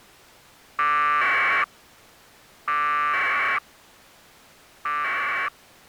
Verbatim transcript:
(no speech)